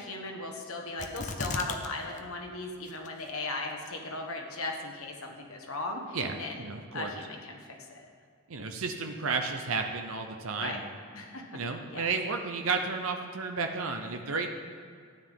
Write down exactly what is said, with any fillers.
human will still be like, they'll still have a pilot in one of these, even when the A I has taken over, just in case something goes wrong. Yeah, and you know, of course. A human can fix it. You know, system crashes happen all the time. Right. You know, yeah. It ain't working. You got to turn it off and turn it back on. And if there ain't